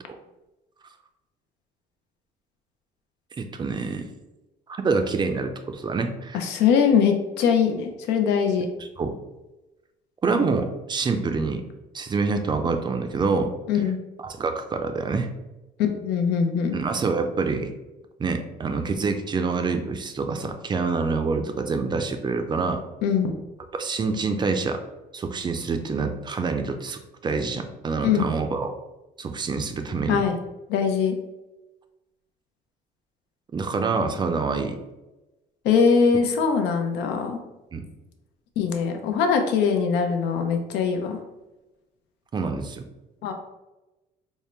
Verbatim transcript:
えっとね、肌が綺麗になるってことだね。あ、それめっちゃいいね。それ大事。そう。これはもうシンプルに説明しないとわかると思うんだけど、うん。汗かくからだよね。うん、うん、うん、うん。うん汗はやっぱりね、あの血液中の悪い物質とかさ、毛穴の汚れとか全部出してくれるから、うん、やっぱ新陳代謝促進するっていうのは肌にとってすごく大事じゃん。肌のターンオーバーを促進するために。はい、大事。だからサウナはいい。えー、そうなんだ。うん、いいね。お肌きれいになるのはめっちゃいいわ。そうなんですよ。あ